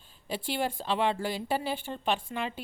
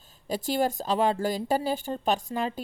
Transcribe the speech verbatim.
achievers అవార్డులో international personality